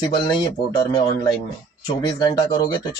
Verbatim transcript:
Possible नहीं है porter में ऑनलाइन में। चौबीस घंटा करोगे तो